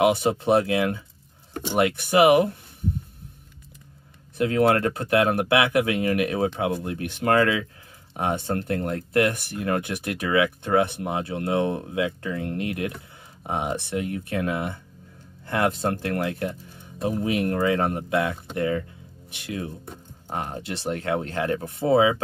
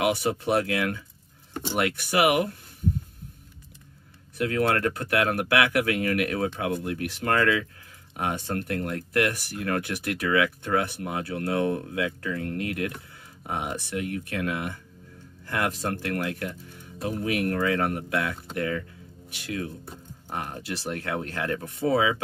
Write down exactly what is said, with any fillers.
also plug in like so. So if you wanted to put that on the back of a unit, it would probably be smarter. Uh, something like this, you know, just a direct thrust module, no vectoring needed. Uh, so you can uh, have something like a, a wing right on the back there too, uh, just like how we had it before.